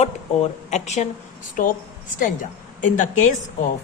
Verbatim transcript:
or action stop stanza. In the case of